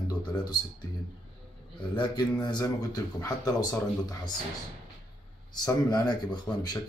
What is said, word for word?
عنده ثلاثة وستين، لكن زي ما قلت لكم حتى لو صار عنده تحسس، سم العناكب اخوان بشكل